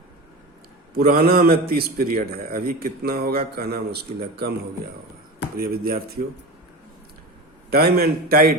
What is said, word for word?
पुराना में तीस पीरियड है, अभी कितना होगा कहना मुश्किल है, कम हो गया होगा। प्रिय विद्यार्थियों, टाइम एंड टाइड